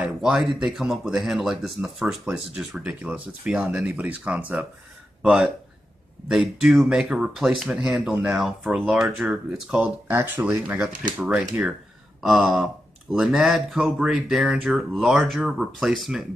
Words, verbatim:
Why did they come up with a handle like this in the first place is just ridiculous. It's beyond anybody's concept. But they do make a replacement handle now for a larger, it's called, actually, and I got the paper right here, uh, Lanad Cobrae Derringer Larger Replacement